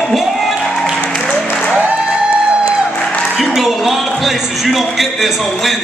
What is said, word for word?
What? You can go a lot of places. You don't get this on Wednesday.